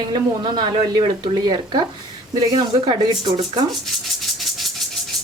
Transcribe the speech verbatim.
അല്ലെങ്കിൽ മൂന്നോ നാലോ അല്ലി വെളുത്തുള്ളി ചേർക്കുക. ഇതിലേക്ക് നമുക്ക് കടുക് ഇട്ട് കൊടുക്കാം.